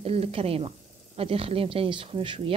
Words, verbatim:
الكريمه غادي نخليهم ثاني يسخنوا شويه